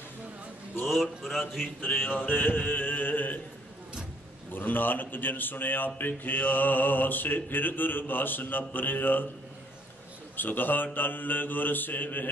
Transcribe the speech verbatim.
ਕੋਟ ਪਰਾਧੀ ਤਰਿਆਰੇ ਗੁਰੂ ਨਾਨਕ ਜਿਨ ਸੁਣਿਆ ਪੇਖਿਆ ਸੇ ਫਿਰ ਗੁਰ ਬਸ ਨ ਪਰਿਆ ਸੁਖਾ ਟਲ ਗੁਰ ਸੇਵੇ